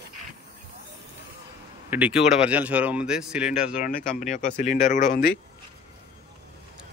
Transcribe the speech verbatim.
Dicky కూడా original showroom ఉంది. Cylinder చూడండి, కంపెనీ యొక్క సిలిండర్ కూడా ఉంది.